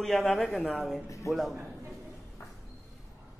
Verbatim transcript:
યાદ આવે કે ના આવે? બોલાવો.